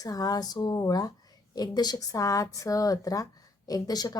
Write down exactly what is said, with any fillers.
सहा सोळा, एक दशक सात सतरा, एक दशक